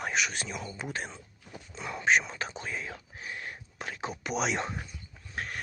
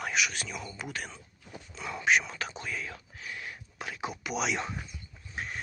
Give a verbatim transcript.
знаю, що з нього буде. Ну, в общем, отаку я його прикопаю.